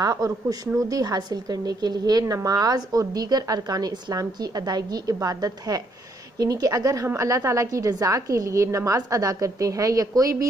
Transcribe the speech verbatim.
और खुशनुदी हासिल करने के लिए नमाज और दीगर अरकान इस्लाम की अदायगी इबादत है। यानी कि अगर हम अल्लाह ताला की रज़ा के लिए नमाज अदा करते हैं या कोई भी